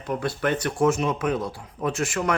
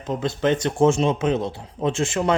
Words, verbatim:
по безпеці кожного приладу. Отже, що має